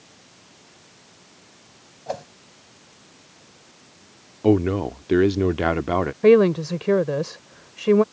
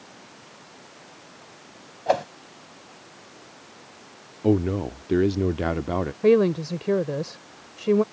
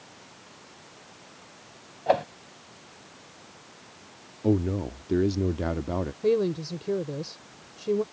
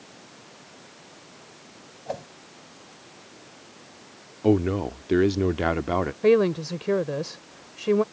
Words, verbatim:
Oh no, there is no doubt about it. Failing to secure this, she went